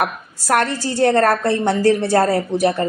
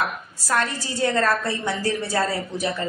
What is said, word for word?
अब सारी चीज़ें, अगर आप कहीं मंदिर में जा रहे हैं पूजा कर